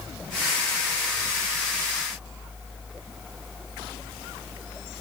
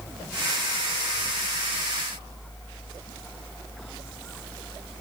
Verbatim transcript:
(no speech)